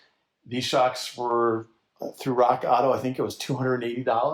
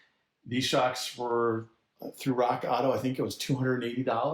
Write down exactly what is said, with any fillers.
These shocks were, through Rock Auto, I think it was two hundred eighty dollars.